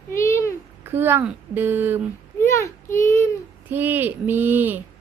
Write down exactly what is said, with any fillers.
ดื่มเครื่องดื่มเครื่องดื่มที่มี